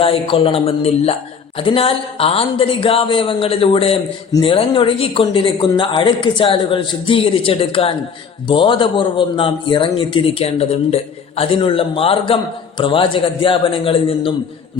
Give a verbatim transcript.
ായിക്കൊള്ളണമെന്നില്ല. അതിനാൽ ആന്തരികാവയവങ്ങളിലൂടെ നിറഞ്ഞൊഴുകിക്കൊണ്ടിരിക്കുന്ന അഴുക്ക് ചാലുകൾ ശുദ്ധീകരിച്ചെടുക്കാൻ ബോധപൂർവം നാം ഇറങ്ങിത്തിരിക്കേണ്ടതുണ്ട്. അതിനുള്ള മാർഗം പ്രവാചക അധ്യാപനങ്ങളിൽ നിന്നും